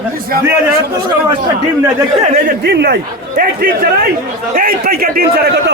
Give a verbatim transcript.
দুই হাজার এত বড় একটা ডিম নাই, দেখছেন এই যে ডিম নাই, এই ডিম ছাড়াই এই পাইকার ডিম ছাড়া কত